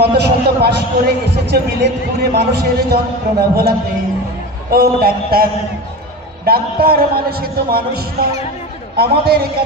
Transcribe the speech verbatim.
কত শত পাশ করে এসেছে বিলেত করে মানুষের যন্ত্রণা ভোলাতে। ও ডাক্তার, ডাক্তার মানে সে তো মানুষ না, আমাদের